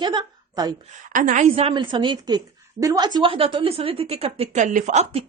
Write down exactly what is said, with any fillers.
كده. طيب انا عايزه اعمل صينيه كيك دلوقتي. واحده هتقول لي صينيه الكيكه بتتكلف، اه بتتكلف